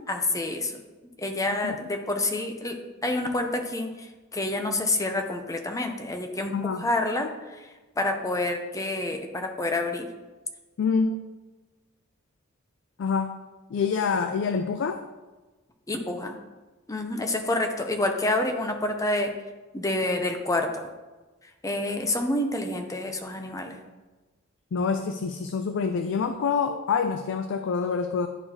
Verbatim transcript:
hace eso. Ella de por sí, hay una puerta aquí que ella no se cierra completamente. Hay que empujarla para poder, que, para poder abrir. Ujú. Ajá. ¿Y ella, ella le empuja? Y puja. Ujú, eso es correcto. Igual que abre una puerta de, de- del cuarto. Eh, son muy inteligentes esos animales. No, es que sí, sí, son súper inteligentes. Yo me acuerdo, ay, no es que ya me estoy acordando de varias cosas.